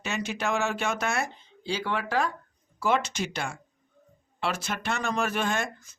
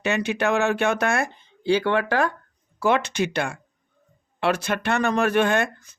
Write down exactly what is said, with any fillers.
Tan theta बराबर क्या होता है, एक बटा कॉट थीटा। और छठा नंबर जो है